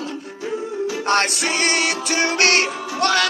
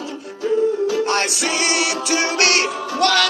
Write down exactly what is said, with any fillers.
I seem to be one.